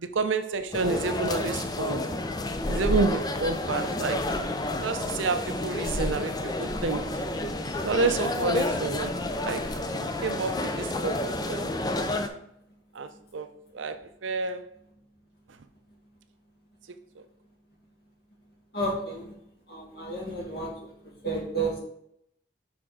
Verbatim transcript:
the comment section is even always um is even open, like just to see how people reason and people think. It's always so funny, like keep up with this and stuff. I prefer TikTok. Okay. Um, I don't know the one to prefer because